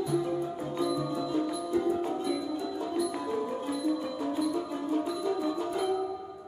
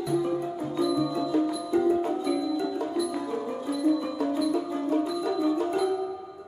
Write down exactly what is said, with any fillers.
(no speech)